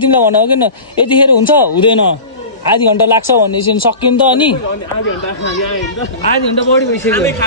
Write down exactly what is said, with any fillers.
दिन भनेको किन यतिखेर हुन्छ हुँदैन आधी घण्टा लाग्छ भन्दैछ सकिन्छ त अनि आधी घण्टा आधी घण्टा बढी भइसक्यो